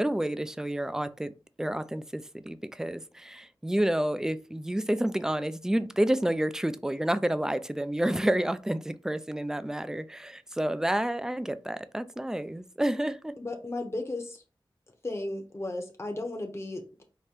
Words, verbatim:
a way to show your authen your authenticity because, you know, if you say something honest, you they just know you're truthful. You're not gonna lie to them. You're a very authentic person in that matter. So that I get that. That's nice. But my biggest thing was I don't want to be